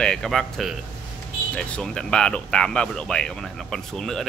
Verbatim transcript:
Để các bác thử để xuống tận ba độ tám, ba độ bảy các bạn này, nó còn xuống nữa